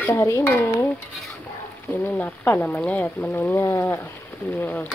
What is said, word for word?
Hari ini ini apa namanya ya menunya? Hmm.